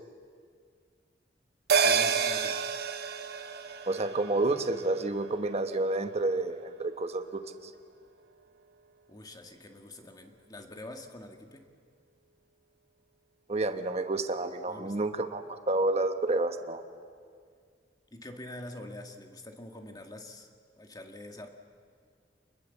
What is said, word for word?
O sea, como dulces, así una combinación entre, entre cosas dulces. Uy, así que me gusta también. Las brevas con arequipe, Uy, a mí no me gustan, a mí no no, me gusta. nunca me han gustado las brevas, no. ¿Y qué opina de las obleas? ¿Le gusta como combinarlas, echarle sal?